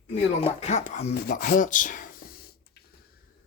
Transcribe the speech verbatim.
needle on that cap, and that hurts.